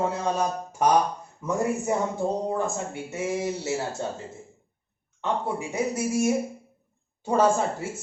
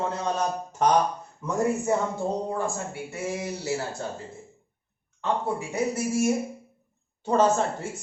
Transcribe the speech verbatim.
होने वाला था, मगर इसे हम थोड़ा सा डिटेल लेना चाहते थे। आपको डिटेल दे दी है, थोड़ा सा ट्रिक्स